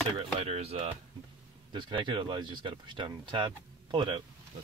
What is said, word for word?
cigarette lighter is uh, disconnected, otherwise you just got to push down the tab, pull it out.